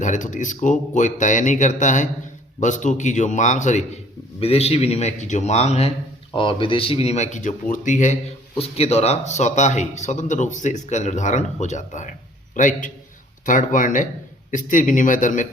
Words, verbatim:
निर्धारित होती है। इसको कोई तय नहीं करता है। वस्तु की जो मांग सॉरी विदेशी विनिमय की जो मांग है और विदेशी विनिमय की जो पूर्ति है उसके द्वारा स्वतः ही स्वतंत्र रूप से इसका निर्धारण हो जाता है। राइट। थर्ड पॉइंट है स्थिर विनिमय दर में